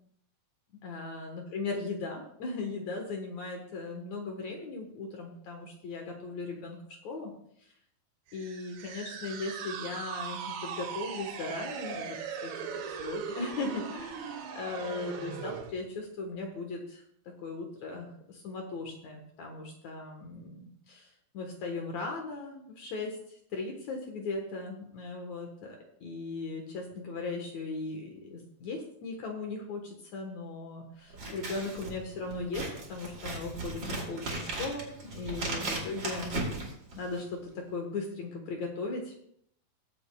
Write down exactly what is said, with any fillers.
А, например, еда. Еда занимает, э, много времени утром, потому что я готовлю ребенка в школу. И, конечно, если я не подготовлюсь заранее, вот, кстати, как сегодня, э, то есть завтра, я чувствую, у меня будет такое утро суматошное, потому что, м, мы встаём рано, в шесть тридцать где-то, э, вот, и, честно говоря, ещё и с есть никому не хочется, но ребёнок у меня всё равно ест, потому что она уходит на полдень в школу, и в итоге надо что-то такое быстренько приготовить.